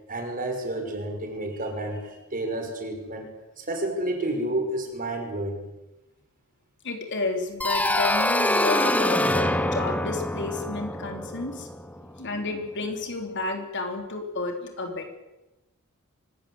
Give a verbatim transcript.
analyze your genetic makeup and tailors treatment specifically to you is mind blowing. It is, but then you have job displacement concerns, and it brings you back down to earth a bit.